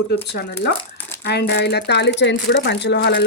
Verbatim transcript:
YouTube ఛానల్లో. And ఇలా తాళి చైన్స్ కూడా పంచలోహాలలో